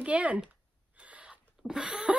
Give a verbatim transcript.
again.